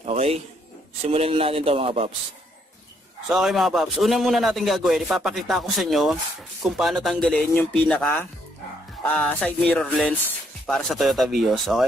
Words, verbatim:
Okay? Simulan na natin to mga paps. So okay mga paps, una muna natin gagawin, ipapakita ko sa inyo kung paano tanggalin yung pinaka uh, side mirror lens para sa Toyota Vios. Okay?